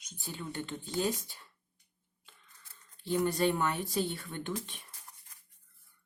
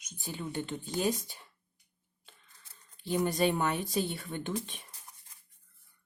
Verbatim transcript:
що ці люди тут є, їми займаються, їх ведуть.